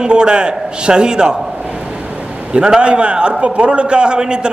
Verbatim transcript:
கூட ஷஹீதா. என்னடா இவன் அற்ப பொருளுக்காக வேண்டி